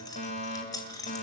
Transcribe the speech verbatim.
(no speech)